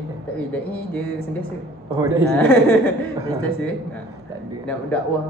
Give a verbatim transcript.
Tak boleh dah je sentiasa. Oh dah je. Sentiasa. Tak ada nak dakwah